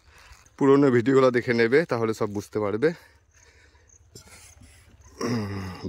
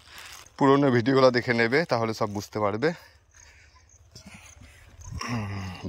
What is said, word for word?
পুরনো ভিডিওগুলো দেখে নেবে, তাহলে সব বুঝতে পারবে।